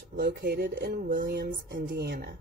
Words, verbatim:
located in Williams, Indiana.